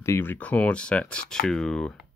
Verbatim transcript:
the record set to